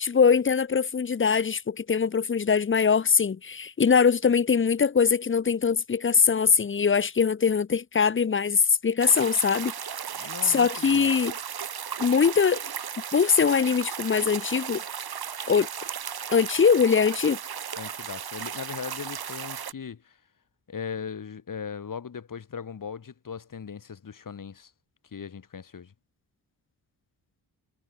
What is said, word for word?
tipo, eu entendo a profundidade, tipo, que tem uma profundidade maior, sim. E Naruto também tem muita coisa que não tem tanta explicação, assim, e eu acho que Hunter x Hunter cabe mais essa explicação, sabe? Só que muita... Por ser um anime, tipo, mais antigo... Ou... Antigo? Ele é antigo? Antigaço. Ele, na verdade, ele foi um que... É, é, logo depois de Dragon Ball, ditou as tendências dos shonens que a gente conhece hoje.